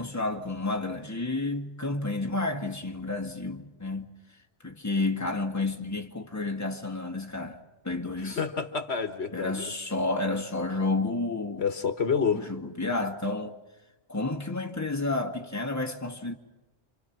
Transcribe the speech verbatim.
funcionado como uma grande campanha de marketing no Brasil, né? Porque, cara, eu não conheço ninguém que comprou G T A San Andreas, cara. Play dois. É Era verdade. só, era só jogo, É só camelô. jogo pirata. Então, como que uma empresa pequena vai se construir